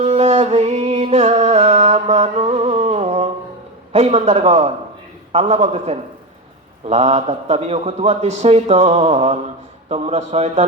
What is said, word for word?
হে ইমানদারগণ, আল্লাহ বলতেছেন লা তাত্তাবিউ খুতুওয়াতিশ শাইতান, তোমরা শয়তান